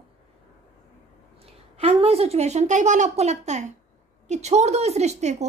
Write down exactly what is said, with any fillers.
hangman situation, कई बार आपको लगता है कि छोड़ दो इस रिश्ते को,